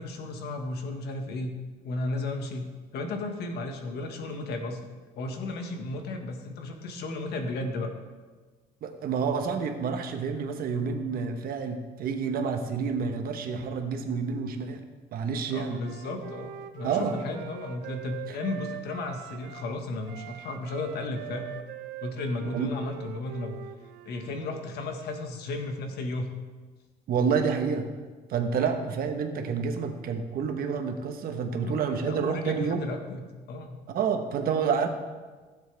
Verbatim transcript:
الشغل صعب والشغل مش عارف ايه وانا لازم امشي. طب انت هتروح فين معلش؟ هو بيقول لك شغل متعب اصلا. هو الشغل ماشي متعب بس انت ما شفتش الشغل متعب بجد بقى. ما ما هو صاحبي ما راحش فاهمني مثلا يومين فاعل فيجي ينام على السرير ما يقدرش يحرك جسمه يمين وشمال معلش اه يعني. بالظبط اه انا شفت الحاجات اه. دي طبعا. انت انت بتنام بص تترمى على السرير خلاص انا مش هتحرك مش هقدر اتقلب فاهم. كتر المجهود اللي انا وال- عملته اللي هو انا لو يعني كاني رحت خمس حصص جيم في نفس اليوم. والله دي حقيقة. فانت لا فاهم انت كان جسمك كان كله بيبقى متكسر فانت بتقول انا مش من قادر اول اروح تاني رجلي لحد يوم. رقبتي اه. اه فانت